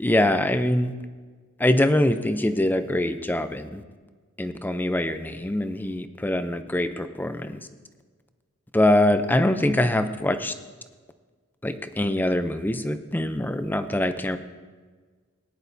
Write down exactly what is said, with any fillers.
Yeah, I mean, I definitely think he did a great job in in Call Me by Your Name, and he put on a great performance. But I don't think I have watched like any other movies with him, or not that I can